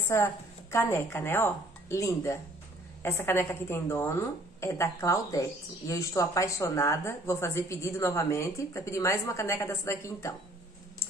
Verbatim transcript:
essa caneca, né, ó, linda. Essa caneca aqui tem dono, é da Claudete. E eu estou apaixonada, vou fazer pedido novamente, para pedir mais uma caneca dessa daqui então.